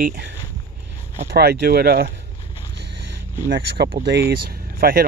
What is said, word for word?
I'll probably do it uh next couple days if I hit